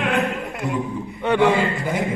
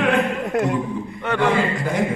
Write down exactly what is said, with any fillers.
Tunggu, tunggu. Ada air